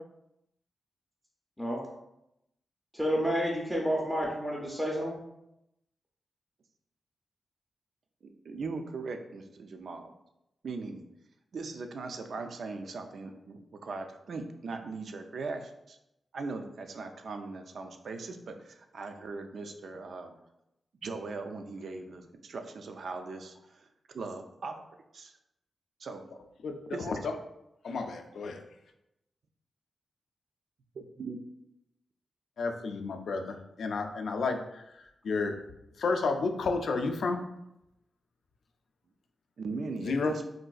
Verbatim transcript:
No. Taylor May, you came off mic, you wanted to say something? You were correct, Mister Jamal, meaning this is a concept. I'm saying something required to think, not knee-jerk reactions. I know that that's not common in some spaces, but I heard Mister Uh, Joel when he gave the instructions of how this club operates. So, but this is, oh my bad, go ahead. I have for you, my brother, and I and I like your, first off, what culture are you from? In many. Zero?